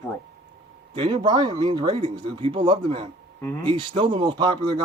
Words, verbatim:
April. Daniel Bryan means ratings, dude. People love the man. Mm-hmm. He's still the most popular guy.